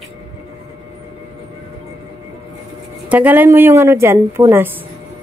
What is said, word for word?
Tagalan mo yung ano dyan, punas.